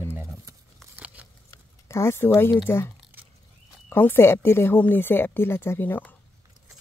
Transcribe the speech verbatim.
ขึ้นนะครับขาสวยอยู่จ้ะของแสบตีเลยโฮมนี่แสบตีละจ้ะพี่น้อง